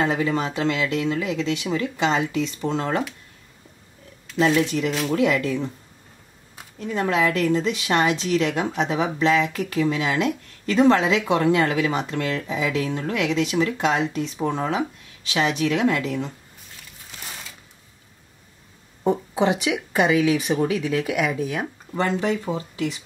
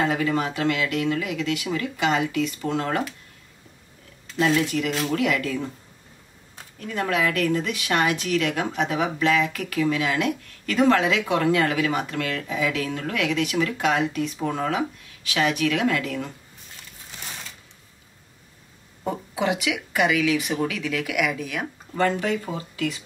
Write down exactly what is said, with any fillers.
അളവിൽ മാത്രമേ ആഡ് ചെയ്യുന്നുള്ളൂ. ഏകദേശം ഒരു കാൽ ടീസ്പൂണോളം നല്ല ജീരകം കൂടി ആഡ് ചെയ്യുന്നു. ഇനി നമ്മൾ ആഡ് ചെയ്യുന്നത് ഷാജീരകം അഥവാ ബ്ലാക്ക് ക്യുമിനാണ്. ഇതും വളരെ കുറഞ്ഞ അളവിൽ മാത്രമേ ആഡ് ചെയ്യുന്നുള്ളൂ. ഏകദേശം ഒരു കാൽ ടീസ്പൂണോളം ഷാജീരകം ആഡ് ചെയ്യുന്നു. കുറച്ച് കറി ലീവ്സ് കൂടി ഇതിലേക്ക് ആഡ് ചെയ്യാം. One by four teaspoon